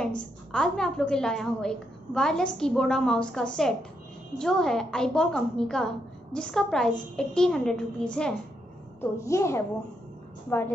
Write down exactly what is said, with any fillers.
Friends, आज मैं आप लोग के लिए लाया हूँ एक वायरलेस कीबोर्ड और माउस का सेट जो है आईबॉल कंपनी का, जिसका प्राइस एटीन हंड्रेड रुपीज़ है। तो ये है वो वायरलेस